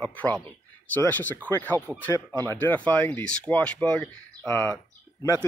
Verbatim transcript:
a problem. So that's just a quick helpful tip on identifying the squash bug. Uh, method